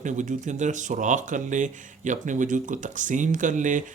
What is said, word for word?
अपने वजूद के अंदर सुराख कर ले या अपने वजूद को तकसीम कर ले